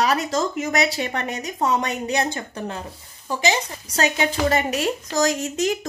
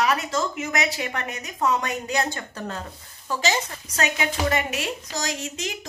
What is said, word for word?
దానితో cuboid shape అనేది form అయింది అని చెప్తున్నారు. ఓకే, సో ఇక్కడ చూడండి, సో ఇది